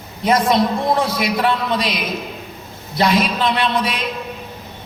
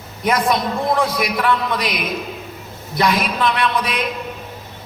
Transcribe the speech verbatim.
या संपूर्ण क्षेत्रांमध्ये जाहीरनाम्यामध्ये